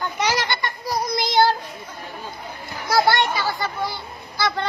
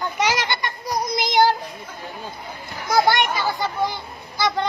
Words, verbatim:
Pagka nakatakbo ko, Mayor, mabait ako sa buong